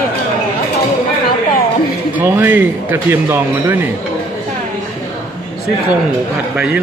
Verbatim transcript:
เขาให้กระเทียมดองมาด้วยนี่ซี่โครงหมูผัดใบยี่